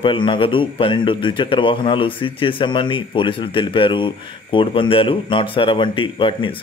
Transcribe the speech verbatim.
రూపాయల నగదు, పన్నెండు ద్విచక్ర వాహనాలు సీజ్ చేశామని పోలీసులు తెలిపారు. కోడిపందాలు, నాటుసారా వంటి వాటిని